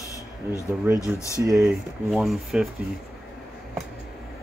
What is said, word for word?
is the Ridgid C A one fifty.